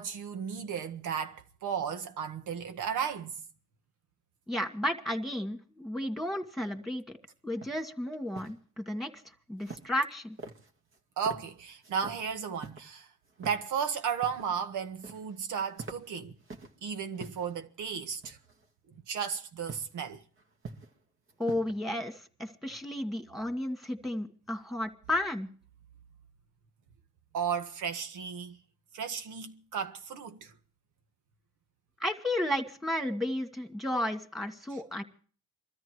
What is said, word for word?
You needed that pause until it arrives. Yeah, but again, we don't celebrate it. We just move on to the next distraction. Okay, now here's the one. That first aroma when food starts cooking, even before the taste, just the smell. Oh, yes, especially the onions hitting a hot pan. Or freshly freshly cut fruit. I feel like smell based joys are so